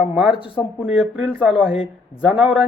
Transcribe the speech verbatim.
मार्च संपून एप्रिल चालू आहे. जनावरांची